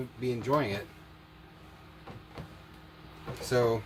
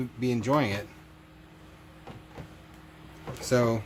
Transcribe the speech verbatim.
be enjoying it. So